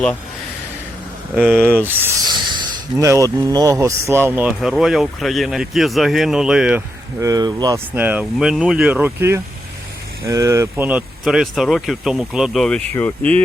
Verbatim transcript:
не одного славного героя України, які загинули власне в минулі роки, понад триста років тому кладовищу. І